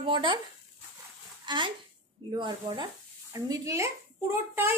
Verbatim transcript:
border and lower border R middle এ পুরোটাই